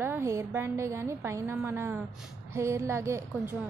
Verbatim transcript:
hair బ్యాండే కానీ పైన మన హెయిర్ లాగే కొంచెం